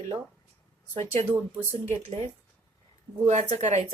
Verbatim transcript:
स्वच्छ धुवून पुसून घेतले. गुळाचं करायचं